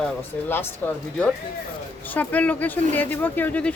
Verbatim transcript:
last করার video শপের location দিয়ে দিব, কেউ যদি